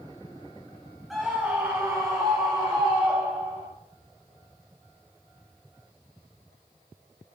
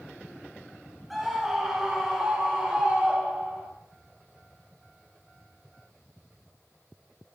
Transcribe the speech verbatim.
(no speech)